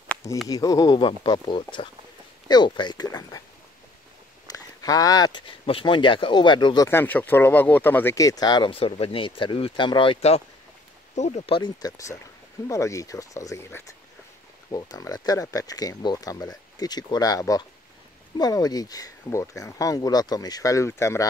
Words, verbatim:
Jó van, papóca. Jó fej különben. Hát, most mondják, overdose-ot nem sokszor lovagoltam, azért kétszer-háromszor vagy négyszer ültem rajta. Tudod, a parint többször. Valahogy így hozta az élet. Voltam vele terepecskén, voltam vele kicsi korába. Valahogy így volt olyan hangulatom, és felültem rá.